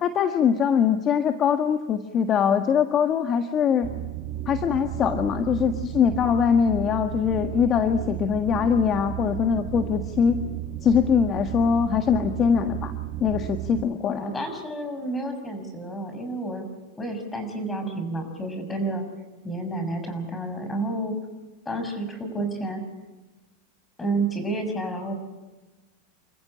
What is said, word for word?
哎，但是你知道吗？你既然是高中出去的，我觉得高中还是还是蛮小的嘛。就是其实你到了外面，你要就是遇到的一些，比如说压力呀，或者说那个过渡期，其实对你来说还是蛮艰难的吧？那个时期怎么过来的？我当时没有选择，因为我我也是单亲家庭嘛，就是跟着爷爷奶奶长大的。然后当时出国前，嗯，几个月前，然后